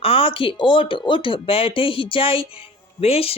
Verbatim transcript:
आँखें ओट उठ बैठे ही जाए। वे